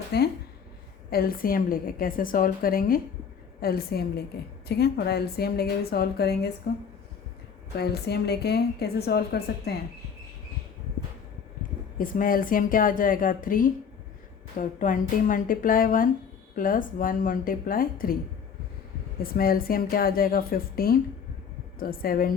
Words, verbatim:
करते हैं एलसीएम लेके। कैसे सॉल्व करेंगे? एलसीएम लेके, ठीक है। थोड़ा एलसीएम लेके भी सॉल्व करेंगे इसको। तो एलसीएम लेके कैसे सॉल्व कर सकते हैं? इसमें एलसीएम क्या आ जाएगा? थ्री। तो twenty multiply one plus one multiply three, इसमें एलसीएम क्या आ जाएगा? फिफ्टीन। तो सेवन